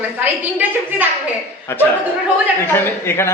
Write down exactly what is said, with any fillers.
সাড়ে তিনটে চিপসি থাকবে। আচ্ছা এখানে এখানে